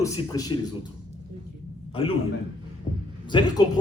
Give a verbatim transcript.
aussi prêcher les autres. Alléluia. Vous allez comprendre.